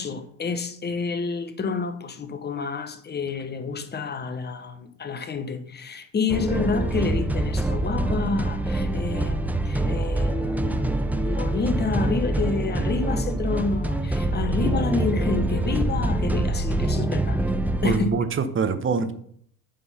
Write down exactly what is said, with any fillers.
es el trono, pues un poco más eh, le gusta a la, a la gente. Y es verdad que le dicen esto, guapa, eh, eh, bonita, arriba, eh, arriba ese trono, arriba la Virgen, que viva, que viva, sí, eso es verdad. Con mucho fervor.